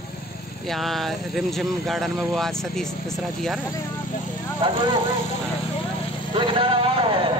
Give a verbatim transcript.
यहाँ रिमझिम गार्डन में वो आज सतीश मिश्रा जी आ रहे हैं।